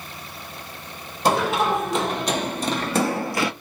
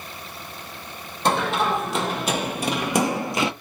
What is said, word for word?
(no speech)